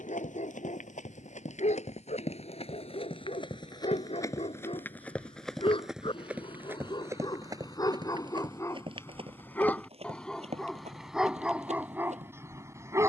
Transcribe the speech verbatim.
(no speech)